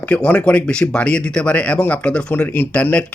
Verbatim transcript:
অনেক অনেক বেশি বাড়িয়ে দিতে পারে এবং আপনাদের ফোনের ইন্টারনেট